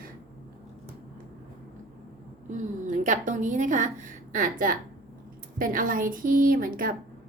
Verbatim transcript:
เหมือนกับตรงนี้นะคะอาจจะเป็นอะไรที่เหมือนกับ